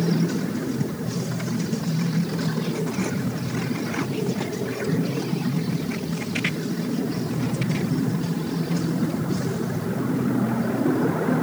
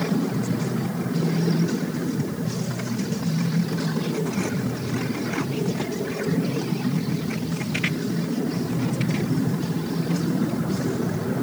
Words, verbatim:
(no speech)